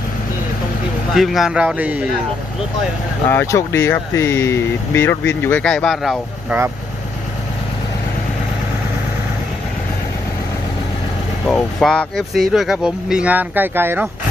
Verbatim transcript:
ทีมงานเรานี่โชคดีครับที่มีรถวินอยู่ใกล้ๆบ้านเรานะครับก็ฝาก เอฟ ซี ด้วยครับผมมีงานใกล้ๆเนาะ